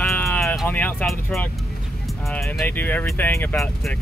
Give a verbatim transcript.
uh, on the outside of the truck, uh, and they do everything about the